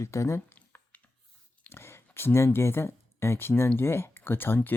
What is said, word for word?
일단은 지난주에서 지난주에 그 전주에